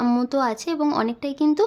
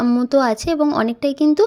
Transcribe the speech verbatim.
মতো আছে এবং অনেকটাই কিন্তু